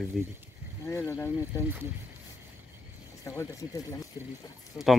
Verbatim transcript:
il video. Eh, lo dai i miei tempi. Stavolta siete la servita.